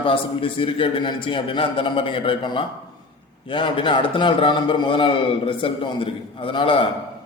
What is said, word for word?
Possibilities இருக்குது அப்படின்னு நினச்சிங்க அப்படின்னா அந்த நம்பர் நீங்கள் ட்ரை பண்ணலாம். ஏன் அப்படின்னா அடுத்த நாள் ட்ரா நம்பர் முதல் நாள் ரிசல்ட்டும் வந்திருக்கு. அதனால்